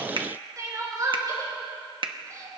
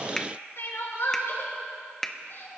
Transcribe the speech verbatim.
They don't love me.